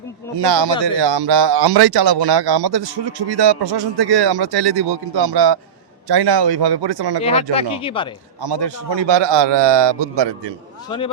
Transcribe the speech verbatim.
না, আমাদের আমরা আমরাই চালাবো না, আমাদের সুযোগ সুবিধা প্রশাসন থেকে আমরা চাইলে দিব, কিন্তু আমরা চাই না ওইভাবে পরিচালনা করার জন্য। আমাদের শনিবার আর বুধবারের দিন।